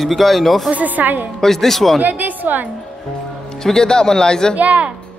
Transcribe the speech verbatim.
We got enough? What's the sign? Oh, it's this one? Yeah, this one. Should we get that one, Liza? Yeah.